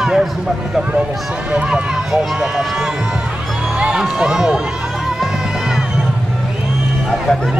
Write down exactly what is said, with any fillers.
Décima quinta prova, cem metros costa masculina. Informou Academia.